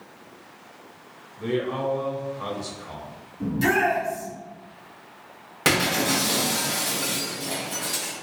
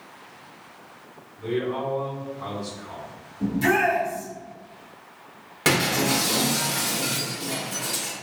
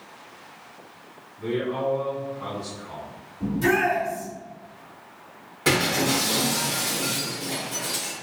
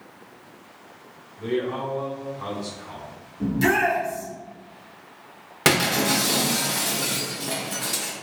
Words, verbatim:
Where our house come.